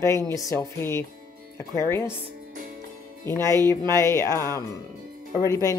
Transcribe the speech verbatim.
Being yourself here, Aquarius. You know, you may um, already been